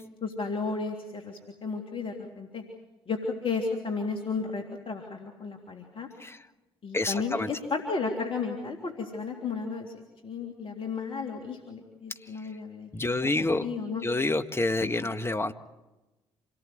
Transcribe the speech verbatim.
tus valores, se respete mucho y de repente yo creo que eso también es un reto trabajarlo con la pareja y también es Exactamente. parte de la carga mental porque se van acumulando de decir: "Chin, le hablé mal", o "Híjole, es que no debí haber hecho", Yo o "O digo sí, o no". yo digo que desde que nos levan